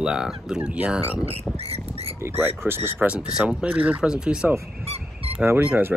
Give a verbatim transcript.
Uh, little yarn. Be a great Christmas present for someone, maybe a little present for yourself. Uh, what do you guys reckon?